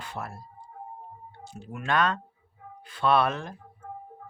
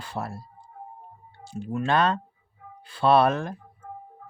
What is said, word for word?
फल, गुना फल